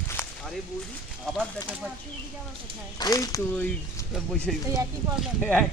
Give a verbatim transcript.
আরে বৌদি আবার দেখা পাচ্ছি এই তো ওই বসে এই একই প্রবলেম